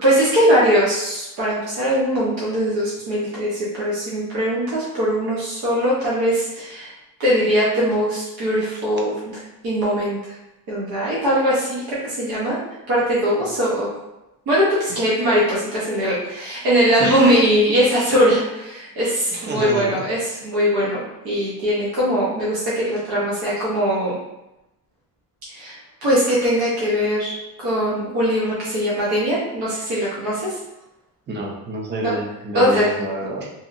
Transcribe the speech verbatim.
Pues es que hay varios. Para empezar, hay un montón desde dos mil trece, pero si me preguntas por uno solo, tal vez te diría The Most Beautiful in Moment in Life, algo así creo que se llama, parte dos o... Bueno, pues es que hay maripositas en el, en el álbum y, y es azul. Es muy bueno, es muy bueno. Y tiene como, me gusta que la trama sea como, pues que tenga que ver con un libro que se llama Deviant, no sé si lo conoces. No, no sé. No, no, no, no, no, no.